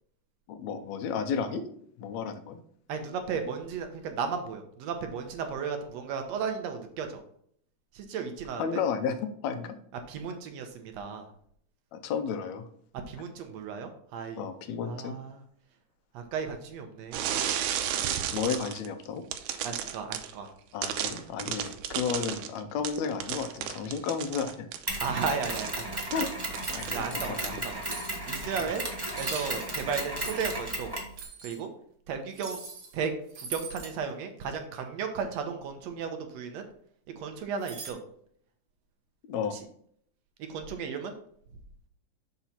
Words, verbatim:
뭐 뭐지? 아지랑이? 뭐 말하는 거야? 아니 눈앞에 먼지나 그러니까 나만 보여. 눈앞에 먼지나 벌레 같은 무언가가 떠다닌다고 느껴져. 실제로 있진 않은데. 한강 아니야? 한강? 아 비문증이었습니다. 아, 처음 들어요. 아 비문증 몰라요? 아이 어, 비문증. 아 안과에 관심이 없네. 뭐에 관심이 없다고? 안과 안과. 아 네. 아니 그거는 안과 문제가 아닌 것 같아. 정신과 문제 아니야. 아 아니 아니 아니. 그냥 안과 맞아 안과. 이스라엘에서 개발된 초대형 건조 그리고 대규경 대구경탄을 사용해 가장 강력한 자동 권총이라고도 불리는 이 권총이 하나 있어. 어. 혹시 이 권총의 이름은?